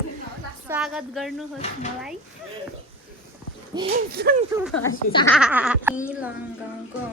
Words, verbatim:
स्वागत गर्नुहोस् मलाई।